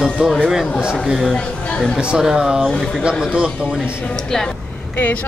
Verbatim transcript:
Todo el evento, así que empezar a unificarlo todo está buenísimo. Claro. Eh, yo